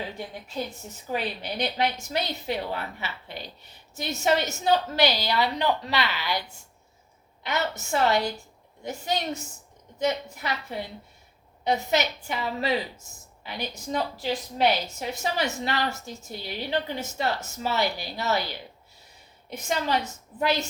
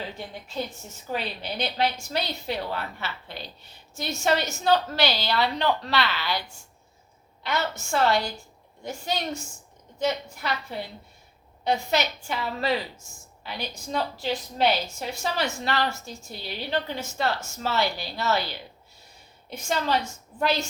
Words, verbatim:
and the kids are screaming, it makes me feel unhappy. So it's not me, I'm not mad. Outside, the things that happen affect our moods, and it's not just me. So if someone's nasty to you, you're not going to start smiling, are you? If someone's racist